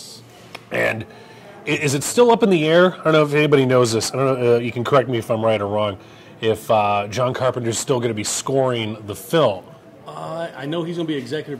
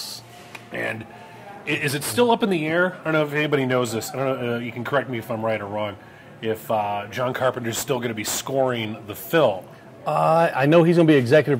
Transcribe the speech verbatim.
And is it still up in the air? I don't know if anybody knows this. I don't know, uh, you can correct me if I'm right or wrong. If uh, John Carpenter's still going to be scoring the film. Uh, I know he's going to be executive